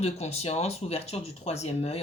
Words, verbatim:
de conscience, l'ouverture du troisième œil.